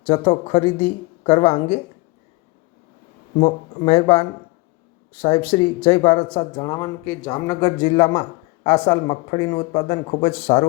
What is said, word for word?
જથ્થો ખરીદી કરવા અંગે મહેરબાન સાહેબ શ્રી જય ભારત સાથ જણાવવાનું કે જામનગર જિલ્લામાં આ સાલ મગફળીનું ઉત્પાદન ખૂબ જ સારું